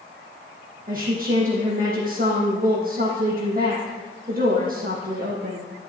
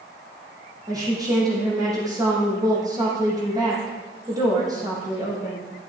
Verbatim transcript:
As she chanted her magic song, the bolt softly drew back, the door softly opened.